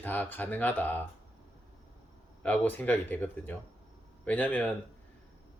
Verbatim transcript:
다 가능하다 라고 생각이 되거든요. 왜냐면